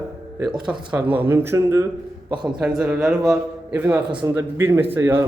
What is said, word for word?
e, otaq çıxarmaq mümkündür. Baxın, pəncərələri var. Evin arxasında bir metrə yarım